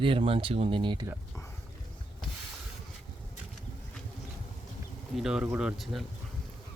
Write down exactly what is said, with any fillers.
ఇది మంచిగా ఉంది నీట్గా. ఈ డోర్ కూడా ఒరిజినల్.